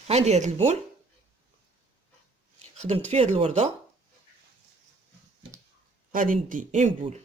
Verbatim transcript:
عندي هذا البول خدمت فيه هذه الورده، غادي ندي اون بول